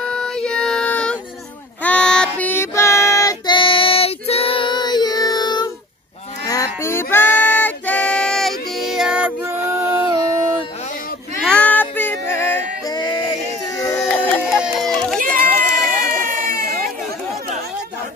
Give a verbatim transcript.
Happy birthday to you. Happy birthday, dear Ruth. Happy birthday to you.